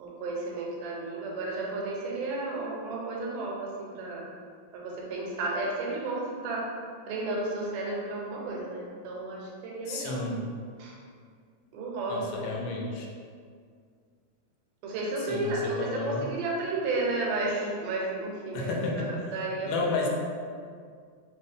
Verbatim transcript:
o conhecimento da língua. Agora japonês seria uma coisa nova, assim, pra, pra você pensar. É sempre bom você estar treinando o seu cérebro pra alguma coisa, né? Então acho que seria legal. Sim, Um hobby nossa, também. realmente. Não sei se eu Sim, teria, você não sei se eu falou. conseguiria aprender, né? Mas, mas enfim, né? Dá- daria Não, pra. mas